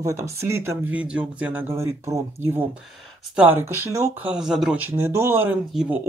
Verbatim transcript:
в этом слитом видео, где она говорит про его старый кошелек, задроченные доллары, его